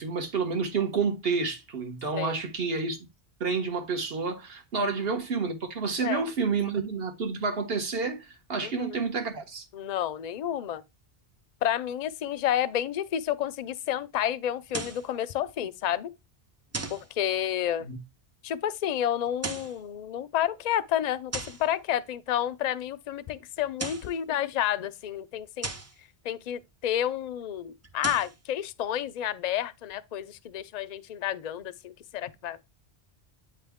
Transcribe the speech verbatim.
mas pelo menos tem um contexto. Então, Sim. acho que é isso que prende uma pessoa na hora de ver um filme, né? Porque você é. vê um filme e imaginar tudo que vai acontecer, acho que não tem muita graça. Não, nenhuma. Pra mim, assim, já é bem difícil eu conseguir sentar e ver um filme do começo ao fim, sabe? Porque, tipo assim, eu não, não paro quieta, né? Não consigo parar quieta. Então, pra mim, o filme tem que ser muito engajado, assim. Tem que ser, tem que ter um... Ah, questões em aberto, né? Coisas que deixam a gente indagando, assim, o que será que vai...